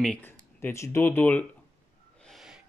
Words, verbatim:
mic. Deci dudul